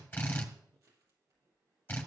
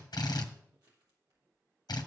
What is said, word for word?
(no speech)